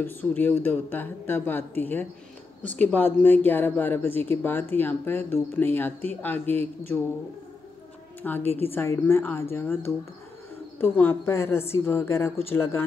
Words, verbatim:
जब सूर्य उदय होता है तब आती है। उसके बाद में ग्यारह बारह बजे के बाद यहाँ पर धूप नहीं आती। आगे जो आगे की साइड में आ जाएगा धूप, तो वहाँ पर रस्सी वगैरह कुछ लगा